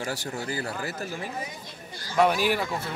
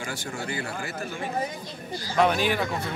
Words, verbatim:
Horacio Rodríguez Larreta el domingo. Va a venir a confirmar.